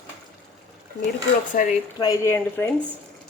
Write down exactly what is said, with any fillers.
మీరు కూడా ఒకసారి ట్రై చేయండి ఫ్రెండ్స్.